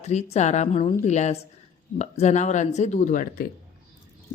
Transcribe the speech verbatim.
रात्री चारा म्हणून दिल्यास जनावरांचे दूध वाढते.